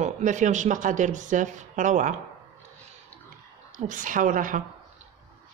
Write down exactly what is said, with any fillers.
ما فيهمش مقادير بزاف، روعه وبالصحه والراحه.